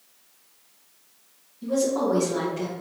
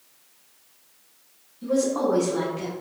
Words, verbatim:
He was always like that.